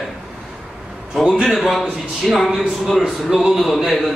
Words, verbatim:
조금 전에 보았듯이 친환경 수도를 슬로건으로 내건